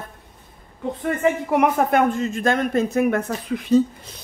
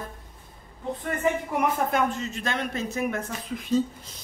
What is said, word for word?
Pour ceux et celles qui commencent à faire du, du diamond painting, bah, ça suffit.